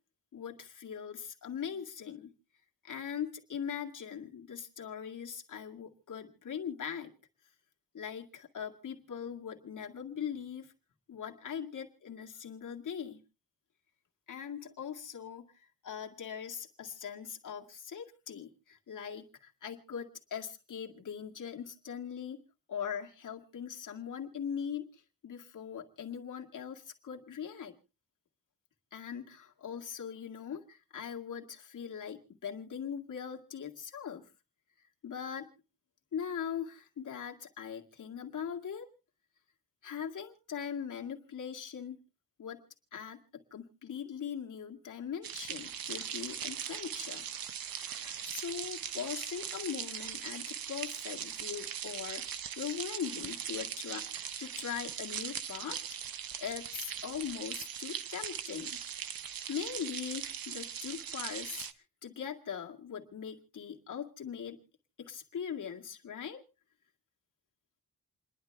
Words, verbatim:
What feels amazing? And imagine the stories I w- could bring back. Like uh, people would never believe what I did in a single day. And also, uh, there's a sense of safety, like I could escape danger instantly or helping someone in need before anyone else could react. And also, you know, I would feel like bending reality itself. But now that I think about it, having time manipulation would add a completely new dimension to the adventure. So, pausing a moment at the perfect view or rewinding to, a try, to try a new path, it's almost too tempting. Maybe the two parts together would make the ultimate experience, right?